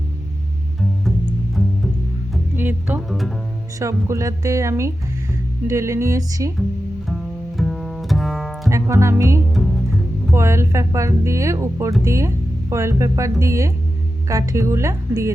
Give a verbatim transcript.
এই তো সবগুলাতে আমি ঢেলে নিয়েছি। এখন আমি ফয়েল পেপার দিয়ে উপর দিয়ে ফয়েল পেপার দিয়ে কাঠিগুলা দিয়ে